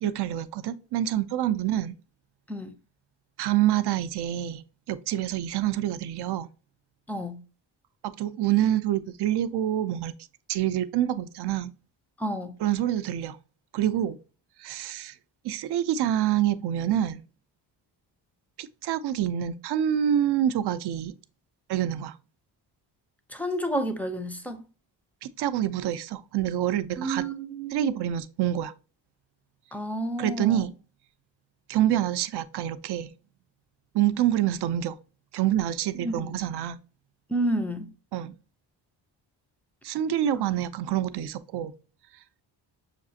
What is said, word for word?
이렇게 하려고 했거든? 맨 처음 초반부는 응. 밤마다 이제 옆집에서 이상한 소리가 들려. 어. 막 좀 우는 소리도 들리고 뭔가 이렇게 질질 끈다고 있잖아. 어. 그런 소리도 들려. 그리고 이 쓰레기장에 보면은 핏자국이 있는 천 조각이 발견된 거야. 천 조각이 발견했어. 핏자국이 묻어 있어. 근데 그거를 내가 가, 음. 쓰레기 버리면서 본 거야. 어. 그랬더니 경비원 아저씨가 약간 이렇게 뭉뚱그리면서 넘겨. 경비원 아저씨들이 그런 거 음. 하잖아. 음. 어. 숨기려고 하는 약간 그런 것도 있었고